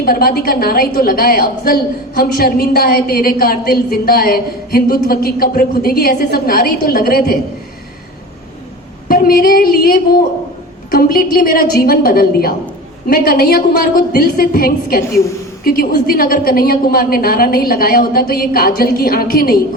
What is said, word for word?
बर्बादी का नारा ही तो लगा है, अफजल हम शर्मिंदा है, तेरे कातिल जिंदा है, हिंदुत्व की कब्र खुदेगी, ऐसे सब नारे ही तो लग रहे थे। पर मेरे लिए वो कंप्लीटली मेरा जीवन बदल दिया। मैं कन्हैया कुमार को दिल से थैंक्स कहती हूँ, क्योंकि उस दिन अगर कन्हैया कुमार ने नारा नहीं लगाया होता तो ये काजल की आंखें नहीं